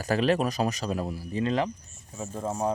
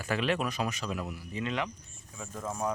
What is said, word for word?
থাকলে কোনো সমস্যা হবে না বন্ধু। দিয়ে নিলাম। এবার ধরো আমার